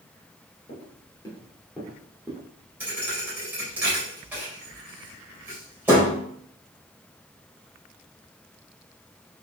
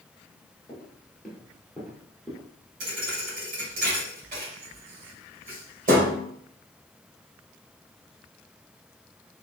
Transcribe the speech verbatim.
(no speech)